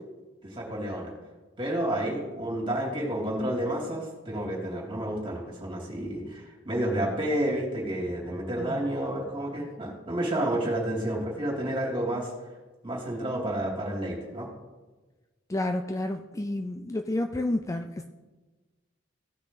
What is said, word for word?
te saco leona. Pero hay un tanque con control de masas, tengo que tener. No me gustan los que son así, medios de A P, viste, que de meter daño, como que no, no me llama mucho la atención. Prefiero tener algo más, más centrado para, para el late, ¿no? Claro, claro. Y yo te iba a preguntar,